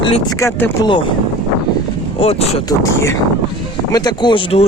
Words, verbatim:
Людське тепло. От що тут є. Ми також дуже